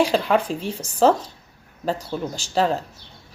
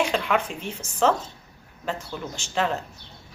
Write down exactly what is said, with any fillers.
اخر حرف في في السطر بدخل وبشتغل